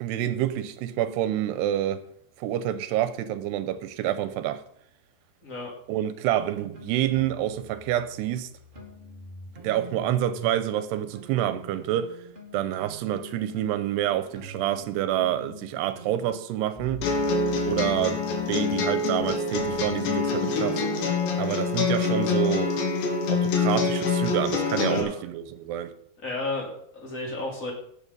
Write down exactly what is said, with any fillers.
Und wir reden wirklich nicht mal von äh, verurteilten Straftätern, sondern da besteht einfach ein Verdacht. Ja. Und klar, wenn du jeden aus dem Verkehr ziehst, der auch nur ansatzweise was damit zu tun haben könnte, dann hast du natürlich niemanden mehr auf den Straßen, der da sich A traut, was zu machen, oder B, die halt damals tätig waren, die sind jetzt halt im Knast. Aber das sind ja schon so autokratische Züge an, das kann ja auch nicht die Lösung sein. Ja, sehe ich auch so.